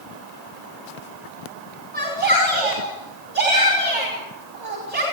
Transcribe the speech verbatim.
(no speech)